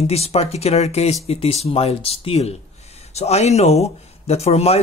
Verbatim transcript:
In this particular case, it is mild still. So I know that for mild